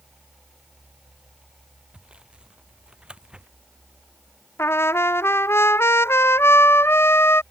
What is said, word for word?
(no speech)